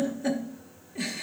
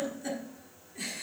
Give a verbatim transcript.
(no speech)